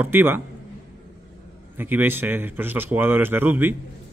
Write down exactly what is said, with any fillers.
deportiva. Aquí veis eh, pues estos jugadores de rugby.